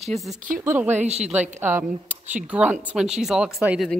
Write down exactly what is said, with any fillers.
She has this cute little way she like um, she grunts when she's all excited and